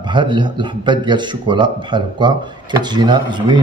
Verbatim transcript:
بهاد الحبات ديال الشوكولا بحال هكا كتجينا زوينه.